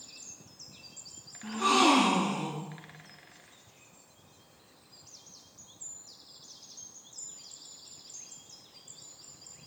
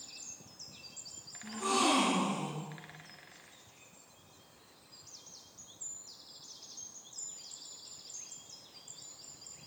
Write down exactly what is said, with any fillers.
(no speech)